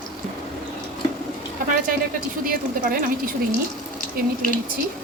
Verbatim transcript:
আপনারা চাইলে একটা টিস্যু দিয়ে তুলতে পারেন, আমি টিস্যু দিইনি, এমনি তুলে নিচ্ছি।